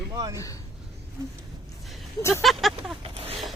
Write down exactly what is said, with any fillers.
Good morning.